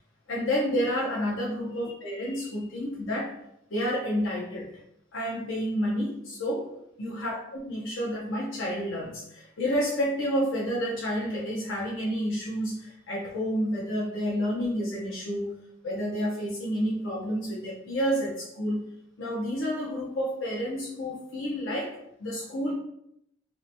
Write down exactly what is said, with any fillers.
And then there are another group of parents who think that they are entitled. I am paying money, so you have to make sure that my child learns. Irrespective of whether the child is having any issues at home, whether their learning is an issue, whether they are facing any problems with their peers at school. Now, these are the group of parents who feel like the school